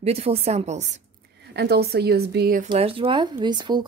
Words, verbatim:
beautiful samples. And also U S B flash drive with full